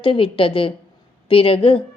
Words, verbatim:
விட்டது. பிறகு